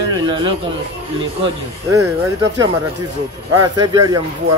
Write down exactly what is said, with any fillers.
Inanuka mikojo. Eh, walitafutia matatizo tu. Ah, sasa hivi hali ya mvua